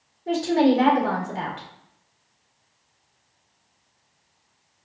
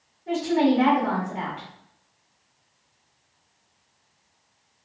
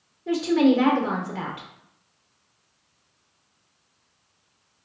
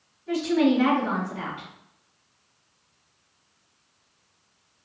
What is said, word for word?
There's too many vagabonds about.